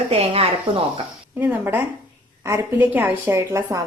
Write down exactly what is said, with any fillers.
തേങ്ങ അരപ്പ് നോക്കാം. ഇനി നമ്മുടെ അരപ്പിലേക്ക് ആവശ്യമായിട്ടുള്ള സാധനം